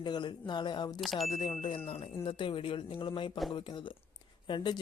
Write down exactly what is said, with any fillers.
ജില്ലകളിൽ നാളെ അവധി സാധ്യതയുണ്ട് എന്നാണ് ഇന്നത്തെ വീഡിയോയിൽ നിങ്ങളുമായി പങ്കുവയ്ക്കുന്നത്. രണ്ട്